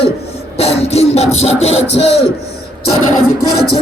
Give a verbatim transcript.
Banking ব্যবসা করেছে, চাঁদাবাজি করেছে।